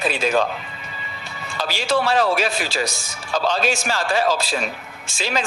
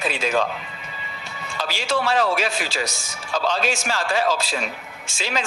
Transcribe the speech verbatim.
खरीदेगा। अब ये तो हमारा हो गया फ्यूचर्स। अब आगे इसमें आता है ऑप्शन। सेम